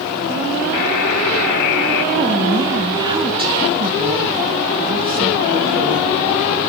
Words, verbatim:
Oh man, how terrible. That's so awful.